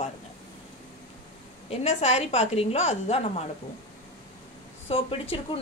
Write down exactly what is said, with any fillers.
பாருங்கள். என்ன சாரீ பார்க்குறீங்களோ அதுதான் நம்ம அனுப்புவோம். ஸோ பிடிச்சிருக்கும்